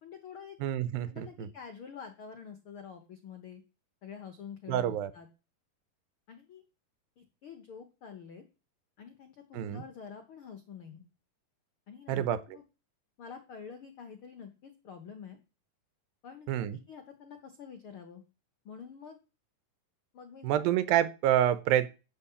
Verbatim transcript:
म्हणजे थोडं एक हं, हं, म्हणतात हं, ना, की हं. कॅज्युअल वातावरण असतं जरा ऑफिसमध्ये. सगळे हसून-खेळून बरोबर. असतात. आणि इतके जोक चाललेत आणि त्यांच्या हं. तोंडावर जरा पण हसू नाही. आणि अरे नंतर बापरे! मग मला कळलं, की काहीतरी नक्कीच प्रॉब्लेम आहे. पण हं. तरीही आता त्यांना कसं विचारावं? म्हणून मग मग मी मग तुम्ही काय प प्रयत्